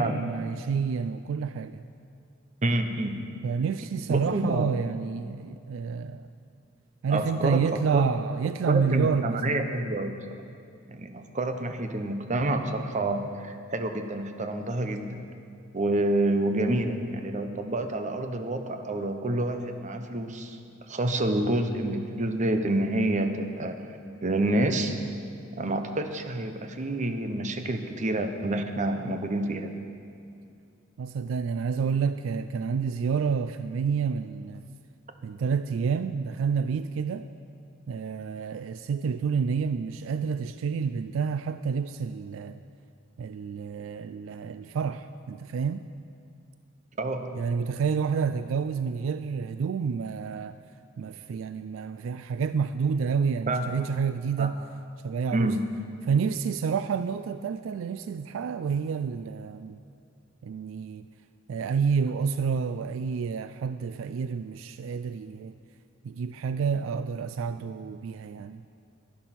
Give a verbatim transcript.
معيشيا وكل حاجة. امم فنفسي بص صراحة هو يعني آه، عارف انت افكارك افكارك يطلع يطلع افكارك مليار المجتمعيه مثلا. حلوه قوي بصراحه. يعني افكارك ناحيه المجتمع بصراحه حلوه جدا، احترمتها جدا و- وجميله. يعني لو اتطبقت على ارض الواقع، او لو كل واحد معاه فلوس خاصه جزء من الفلوس ديت ان هي تبقى للناس، ما اعتقدش هيبقى فيه المشاكل الكتيره اللي احنا موجودين فيها دي. اه صدقني انا عايز اقول لك آه، كان عندي زيارة في المنيا من من ثلاث ايام. دخلنا بيت كده، آه، الست بتقول ان هي مش قادرة تشتري لبنتها حتى لبس ال ال ال- الفرح، انت فاهم؟ يعني اه. متخيل واحدة هتتجوز من غير هدوم؟ ما ما في يعني ما في حاجات محدودة أوي، يعني ما اشتريتش فاهم. حاجة جديدة فاهم. شبه هي عروسة. امم فنفسي صراحة النقطة التالتة اللي نفسي تتحقق، وهي ال- إني أي أسرة وأي حد فقير مش قادر ي- يجيب حاجة أقدر أساعده بيها يعني.